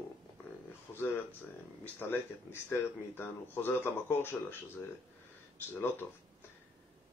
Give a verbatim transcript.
חוזרת, מסתלקת, נסתרת מאיתנו, חוזרת למקור שלה, שזה, שזה לא טוב.